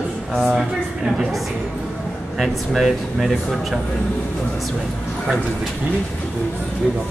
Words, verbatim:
Uh, and yes, he hence made, made a good job in, in this way. And the key, the